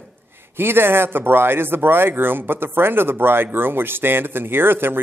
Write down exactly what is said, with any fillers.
He that hath the bride is the bridegroom, but the friend of the bridegroom, which standeth and heareth him,